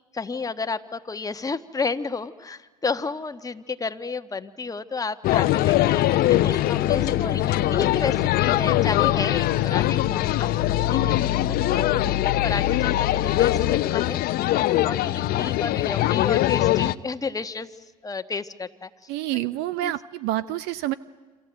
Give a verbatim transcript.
कहीं अगर आपका कोई ऐसे फ्रेंड हो तो जिनके घर में ये बनती हो तो आप आगे ज़रूर बताना। वैसे तो एक रेसिपी है चाहे है पराठे नान की, वो पराठे के लिए बेसिक इंग्रेडिएंट्स होते हैं और बहुत ही टेस्टी डिलिशियस टेस्ट करता है। जी, वो मैं आपकी बातों से समझ